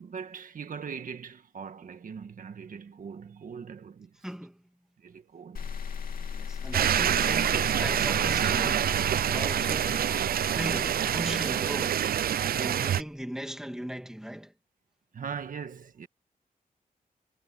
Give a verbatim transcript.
But you got to eat it hot, like you know, you cannot eat it cold. Cold, that would be really cold. Yes, and that's why that's what about playing a crucial role in keeping the national unity, right? Ah, yes,